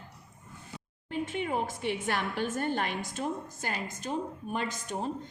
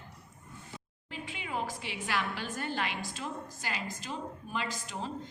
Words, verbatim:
sedimentary rocks के examples हैं limestone, sandstone, mudstone